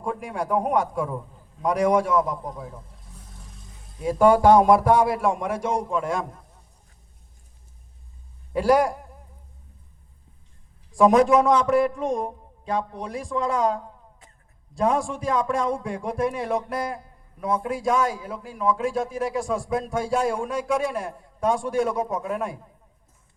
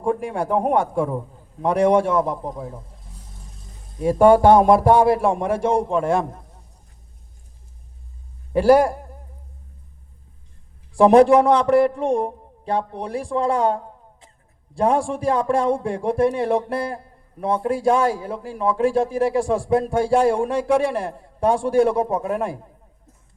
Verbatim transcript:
ખુદની મેં તો હું વાત કરું, મારે એવો જવાબ આપવો પડ્યો. એ તો ત્યાં અમરતા આવે એટલે અમારે જવું પડે એમ. એટલે સમજવાનું આપણે એટલું કે આ પોલીસ વાળા જ્યાં સુધી આપણે આવું ભેગો થઈને એ લોકોને નોકરી જાય, એ લોકોની નોકરી જતી રહે કે સસ્પેન્ડ થઈ જાય એવું નહીં કરીએ ને ત્યાં સુધી એ લોકો પકડે નહીં.